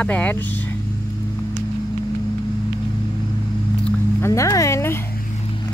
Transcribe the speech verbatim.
Cabbage. And then